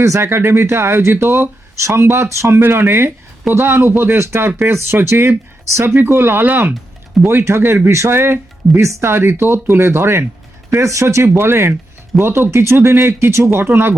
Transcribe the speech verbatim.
একাডেমিতে আয়োজিত সংবাদ সম্মেলনে প্রধান উপদেষ্টার প্রেস সচিব শফিকুল আলম বৈঠকের বিষয়ে বিস্তারিত তুলে ধরেন। প্রেস সচিব বলেন, গত কিছুদিনে কিছু ঘটনা